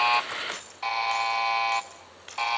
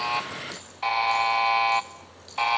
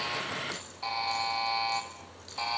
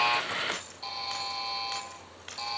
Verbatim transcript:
(no speech)